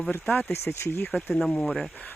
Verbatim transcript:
повертатися чи їхати на море.